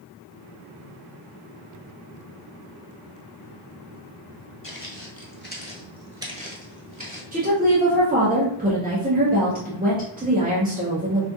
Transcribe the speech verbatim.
She took leave of her father, put a knife in her belt, and went to the iron stove in the